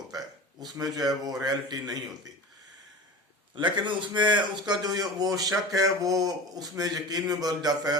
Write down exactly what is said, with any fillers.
होता है, उसमें जो है वो रियलिटी नहीं होती। लेकिन उसमें उसका जो वो शक है वो उसमें यकीन में बदल जाता है।